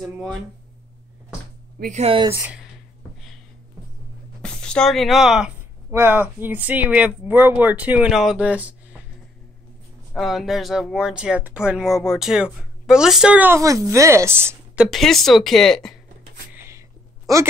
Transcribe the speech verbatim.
one because starting off, well, you can see we have World War Two and all this. Uh, there's a warranty I have to put in World War Two. But let's start off with this, the pistol kit. Look